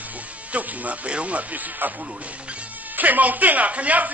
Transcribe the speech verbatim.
ကျုပ်ဒီမှာဘယ်တော့မှပစ္စည်းအပ်ဖို့လို့လဲခင်မောင်တင့်ကခင်ဗျား